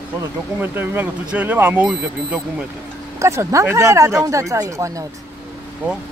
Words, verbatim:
ხო და დოკუმენტები მაგრამ თუ შეიძლება ამოვიღებ იმ დოკუმენტებს. კაცო, მანქანა რატომ უნდა წაიყვანოთ? ხო?